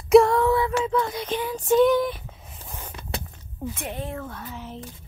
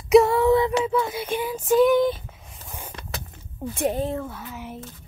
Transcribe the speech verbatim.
Go, everybody can see daylight.